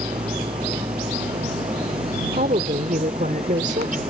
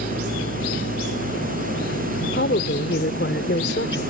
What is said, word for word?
Probably he replied, "No, sir."